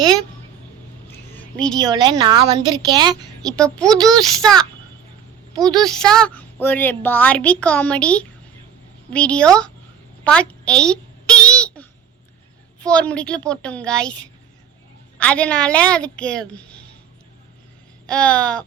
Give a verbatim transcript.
வீடியோவில் நான் வந்திருக்கேன். இப்போ புதுசாக புதுசாக ஒரு Barbie comedy video part eighty four முடிக்கல போட்டோங்க காய்ஸ். அதனால் அதுக்கு